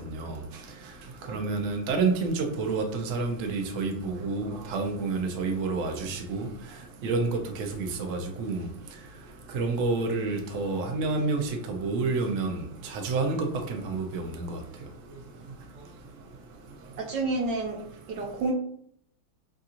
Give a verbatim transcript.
그러면은 다른 팀 쪽 보러 왔던 사람들이 저희 보고 다음 공연에 저희 보러 와주시고 이런 것도 계속 있어가지고 그런 거를 더 한 명 한 명씩 더 모으려면 자주 하는 것밖에 방법이 없는 것 같아요. 나중에는 이런 공